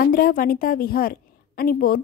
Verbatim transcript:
ఆంధ్ర వనితా విహార్ అని బోర్డు